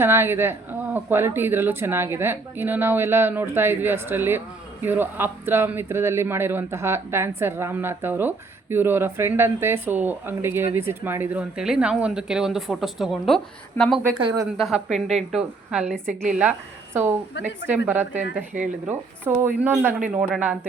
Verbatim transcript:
ಚೆನ್ನಾಗಿದೆ, ಕ್ವಾಲಿಟಿ ಇದರಲ್ಲೂ ಚೆನ್ನಾಗಿದೆ. ಇನ್ನು ನಾವು ಎಲ್ಲ ನೋಡ್ತಾ ಇದ್ವಿ ಅಷ್ಟರಲ್ಲಿ ಇವರು ಆಪ್ತ ಮಿತ್ರದಲ್ಲಿ ಮಾಡಿರುವಂತಹ ಡ್ಯಾನ್ಸರ್ ರಾಮನಾಥ್ ಅವರು, ಇವರು ಅವರ ಫ್ರೆಂಡ್ ಅಂತೆ. ಸೊ ಅಂಗಡಿಗೆ ವಿಸಿಟ್ ಮಾಡಿದರು ಅಂತೇಳಿ ನಾವು ಒಂದು ಕೆಲವೊಂದು ಫೋಟೋಸ್ ತೊಗೊಂಡು ನಮಗೆ ಬೇಕಾಗಿರೋಂತಹ ಪೆಂಡೆಂಟು ಅಲ್ಲಿ ಸಿಗಲಿಲ್ಲ. ಸೊ ನೆಕ್ಸ್ಟ್ ಟೈಮ್ ಬರುತ್ತೆ ಅಂತ ಹೇಳಿದರು. ಸೊ ಇನ್ನೊಂದು ಅಂಗಡಿ ನೋಡೋಣ ಅಂತ